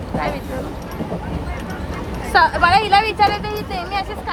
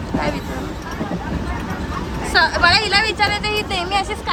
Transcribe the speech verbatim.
काय विचारू? मला हिला विचारते ही नेहमी अशीच